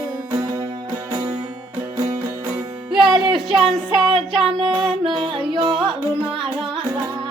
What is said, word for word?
Elifcan Sercan'ın yoluna